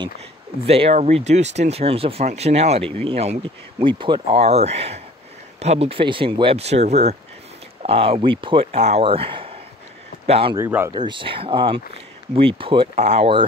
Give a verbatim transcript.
they are reduced in terms of functionality. You know, we, we put our public-facing web server, uh, we put our boundary routers, um, we put our